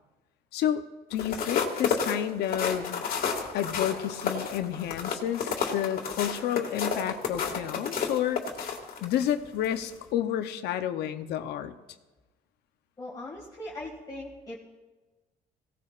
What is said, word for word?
So, do you think this kind of advocacy enhances the cultural impact of films, or does it risk overshadowing the art? Well, honestly, I think it